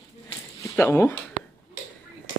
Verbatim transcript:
Kita mo?